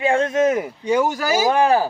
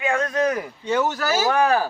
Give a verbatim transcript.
એવું છે